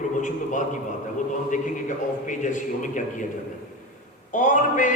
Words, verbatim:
Promotion के बाद की बात है, वो तो हम देखेंगे कि ऑफ पेज एसईओ में क्या किया जाता है। On page